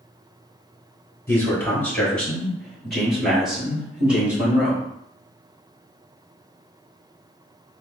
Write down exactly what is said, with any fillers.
These were Thomas Jefferson, James Madison, and James Monroe.